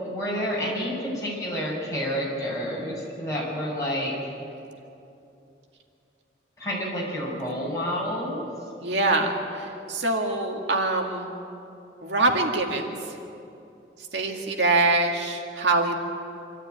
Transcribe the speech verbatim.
Were there any particular characters that were, like kind of like your role models? Yeah. So, um, Robin Givens, Stacey Dash, Holly